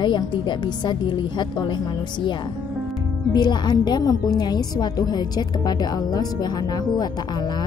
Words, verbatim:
yang tidak bisa dilihat oleh manusia. Bila Anda mempunyai suatu hajat kepada Allah Subhanahu wa Ta'ala,